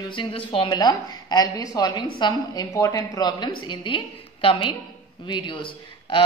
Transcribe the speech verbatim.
Using this formula, I will be solving some important problems in the coming videos. Uh,